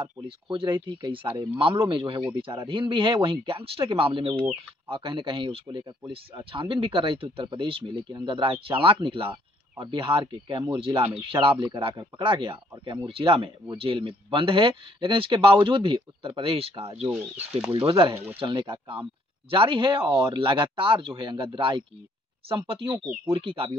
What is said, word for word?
Police खोज रही थी। कई सारे मामलों में जो है वो विचाराधीन भी है। वहीं गैंगस्टर के मामले में वो कहीं ना कहीं उसको लेकर पुलिस छानबीन भी कर रही थी उत्तर प्रदेश में, लेकिन अंगद राय चालाक निकला और बिहार के कैमूर जिला में शराब लेकर आकर पकड़ा गया और कैमूर जिला में वो जेल में बंद है। लेकिन इसके बावजूद भी उत्तर प्रदेश का जो उस पर बुलडोजर है वो चलने का काम जारी है और लगातार जो है अंगद राय की संपत्तियों को कुर्की का भी